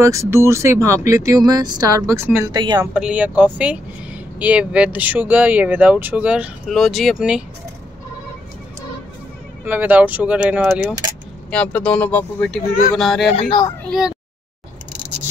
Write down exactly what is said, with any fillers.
Starbucks दूर से भांप लेती हूँ मैं। स्टारबक्स मिलता है यहाँ पर, लिया कॉफ़ी, ये विद शुगर, ये विदाउट शुगर। लो जी अपनी, मैं विदाउट शुगर लेने वाली हूँ। यहाँ पर दोनों बापू बेटी वीडियो बना रहे हैं अभी।